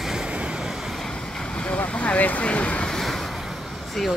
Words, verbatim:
Pero vamos a ver si, si hoy